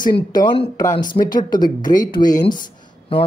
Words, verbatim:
in turn transmitted to the great veins known